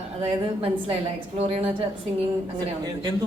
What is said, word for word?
അതായത് മനസ്സിലായില്ല, എക്സ്പ്ലോർ ചെയ്യണ സിംഗിങ് അങ്ങനെയാണ്.